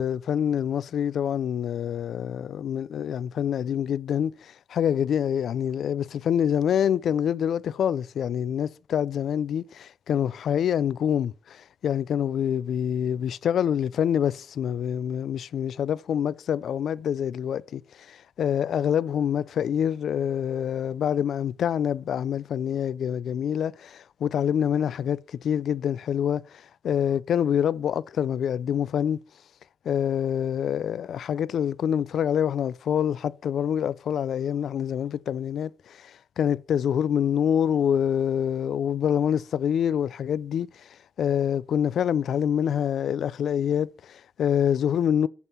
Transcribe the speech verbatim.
الفن المصري طبعا آه، من يعني فن قديم جدا، حاجة جديدة يعني. بس الفن زمان كان غير دلوقتي خالص، يعني الناس بتاعت زمان دي كانوا حقيقة نجوم. يعني كانوا بي بي بيشتغلوا للفن بس، ما بي م- مش مش هدفهم مكسب أو مادة زي دلوقتي. آه، أغلبهم مات فقير آه، بعد ما أمتعنا بأعمال فنية ج- جميلة، وتعلمنا منها حاجات كتير جدا حلوة. آه، كانوا بيربوا أكتر ما بيقدموا فن. آه، حاجات اللي كنا بنتفرج عليها واحنا أطفال، حتى برامج الأطفال على أيامنا احنا زمان في الثمانينات، كانت زهور من نور و... والبرلمان الصغير والحاجات دي. آه، كنا فعلا بنتعلم منها الأخلاقيات. آه، زهور من نور